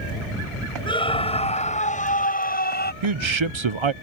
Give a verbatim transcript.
Huge ships of ice.